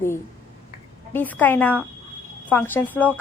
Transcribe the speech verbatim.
disc అయినా ఫంక్షన్స్లో